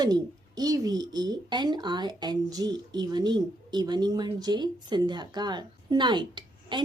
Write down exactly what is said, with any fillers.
Evening, E V E N I N G, evening. Evening म्हणजे संध्याकाळ. Night,